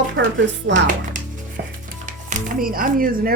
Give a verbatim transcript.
all-purpose flour. I mean, I'm using